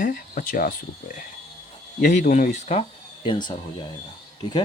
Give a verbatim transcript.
है पचास रुपये। यही दोनों इसका आंसर हो जाएगा। ठीक है।